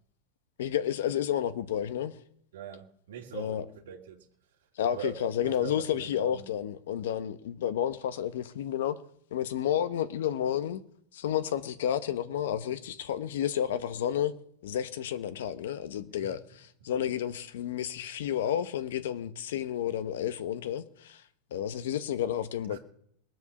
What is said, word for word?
Mega ist, also ist immer noch gut bei euch, ne? Ja, ja. Nächste Woche Ja. gedeckt jetzt. Ja, okay, krass. Ja, genau. So ist, glaube ich, hier auch dann. Und dann bei, bei uns passt halt, wir fliegen genau. Wir haben jetzt morgen und übermorgen fünfundzwanzig Grad hier nochmal, also richtig trocken. Hier ist ja auch einfach Sonne, sechzehn Stunden am Tag, ne? Also, Digga, Sonne geht um mäßig vier Uhr auf und geht um zehn Uhr oder um elf Uhr unter. Äh, was heißt, wir sitzen hier gerade auf dem Balkon.